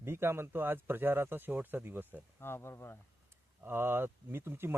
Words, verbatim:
मी काय म्हणतो, आज प्रचाराचा शेवटचा दिवस आहे. हा बरोबर आहे. मी तुमची